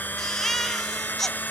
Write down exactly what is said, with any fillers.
(no speech)